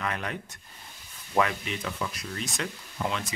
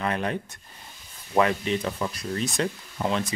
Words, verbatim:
highlight, wipe data factory reset. And once you